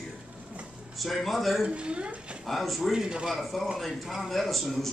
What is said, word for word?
Say, Mother, mm-hmm. I was reading about a fellow named Tom Edison who's